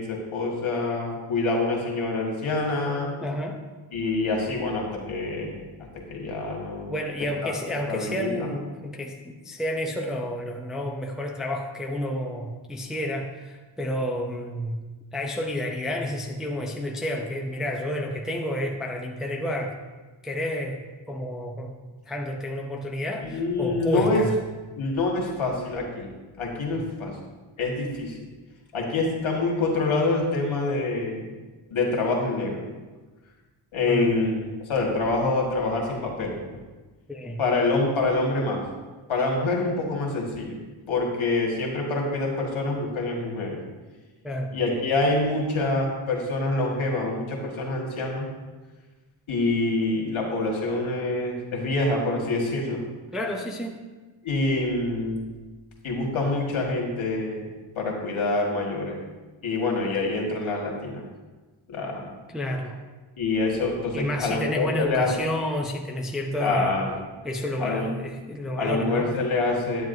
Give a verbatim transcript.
su esposa cuidaba a una señora anciana Ajá. y así, bueno, hasta que, hasta que ya no Bueno, y aunque, se- aunque estabilidad. sean, aunque sean esos lo- los, no mejores trabajos que uno quisiera, pero mm, hay solidaridad en ese sentido, como diciendo, che, aunque mira, yo de lo que tengo es para limpiar el bar, ¿querés como dándote una oportunidad o No cuesta? es, no es fácil aquí, aquí no es fácil, es difícil. Aquí está muy controlado el tema de, de trabajo negro, Mm, en, o sea, del trabajo, trabajar sin papel. sí, Para el, hom- para el hombre más, para la mujer un poco más sencillo, porque siempre para cuidar personas buscan el mujeres. Y claro. aquí hay muchas personas longevas, muchas personas ancianas, y la población es, es vieja, por así decirlo. Claro, sí, sí. Y, y buscan mucha gente para cuidar mayores. Y bueno, y ahí entran las latinas. La, Claro. y eso, Y entonces, más a si la tenés mujer buena se le hace, educación, si tenés cierta... a, Eso lo, a val- la, es- lo a la valoran mujer se más. le hace